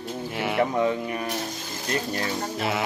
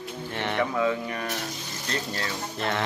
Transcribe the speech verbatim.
Dạ. Cảm ơn uh, Chiết nhiều. Dạ.